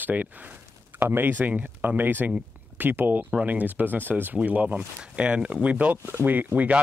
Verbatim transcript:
estate. Amazing, amazing people running these businesses. We love them. And we built, we, we got